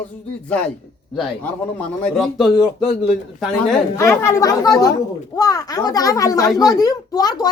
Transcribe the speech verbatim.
যদি যাই যাই আর কোনো মানা নাই রক্ত রক্ত টানি না আর খালি ভাঙ দিম ওয়া আমাদের আর খালি ভাঙ দিম তোর